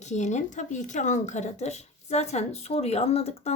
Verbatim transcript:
Türkiye'nin tabii ki Ankara'dır. Zaten soruyu anladıktan